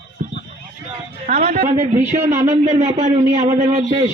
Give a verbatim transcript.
আমাদের ভীষণ আনন্দের ব্যাপার উনি আমাদের মধ্যে